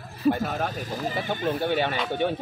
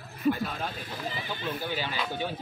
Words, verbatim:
Bài thơ đó thì cũng kết thúc luôn cái video này cô chú anh chị.